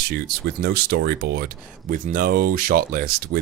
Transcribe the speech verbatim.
shoots with no storyboard, with no shot list, with